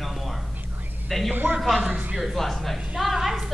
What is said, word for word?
No more. Then you were conjuring spirits last night. Not I,